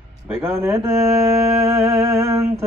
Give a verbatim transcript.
Beganeden